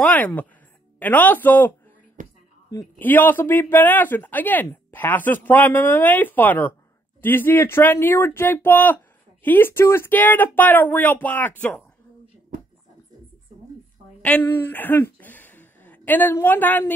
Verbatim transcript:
Prime. And also, he also beat Ben Askren. Again, past his prime M M A fighter. Do you see a trend here with Jake Paul? He's too scared to fight a real boxer. And, and then one time...